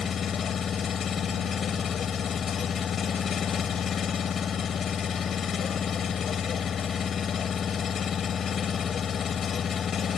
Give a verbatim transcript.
(no speech)